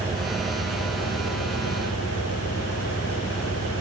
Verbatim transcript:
(no speech)